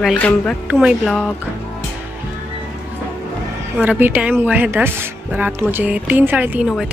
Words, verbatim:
Welcome back to my blog. और अभी time हुआ है दस, रात मुझे तीन साढ़े तीन हो गए थे